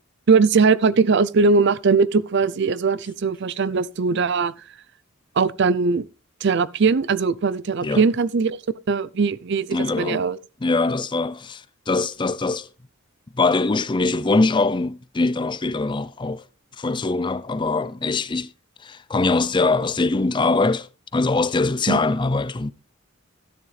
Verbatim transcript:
Du hattest die Heilpraktika-Ausbildung gemacht, damit du quasi, also hatte ich jetzt so verstanden, dass du da auch dann therapieren, also quasi Ja. therapieren kannst in die Richtung, oder wie, wie sieht Ja, das bei dir genau. aus? Ja, das war, das, das, das war der ursprüngliche Wunsch auch, und den ich dann auch später dann auch, auch vollzogen habe. Aber ich, ich komme ja aus der, aus der Jugendarbeit, also aus der sozialen Arbeit. Und